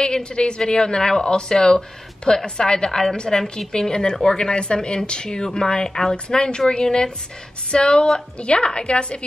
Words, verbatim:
in today's video, and then I will also put aside the items that I'm keeping and then organize them into my Alex nine drawer units. So yeah, I guess if you